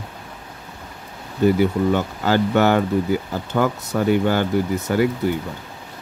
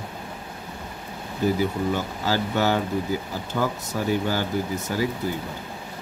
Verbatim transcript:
দুই দুই ষোল্লক আঠবাৰ, দুই দুই আঠক চাৰিবাৰ, দুই দুই চাৰিক দুইবাৰ।